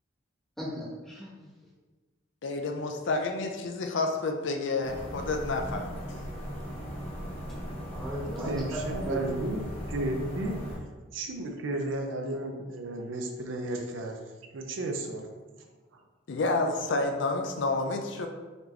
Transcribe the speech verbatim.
غیر مستقیم یه چیزی خواست بهت بگه خودت نفهمیدی. چی بود که ریسپلیر کرد؟ رو چه حساب؟ دیگه از سعید نامیکس ناامید شد.